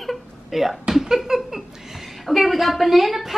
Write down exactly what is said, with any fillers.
Yeah. Okay, we got banana